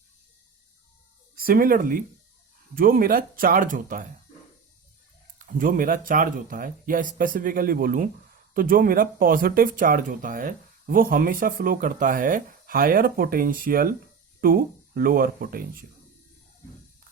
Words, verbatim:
Similarly जो मेरा charge होता है जो मेरा चार्ज होता है या स्पेसिफिकली बोलूं तो जो मेरा पॉजिटिव चार्ज होता है वो हमेशा फ्लो करता है higher potential to lower potential.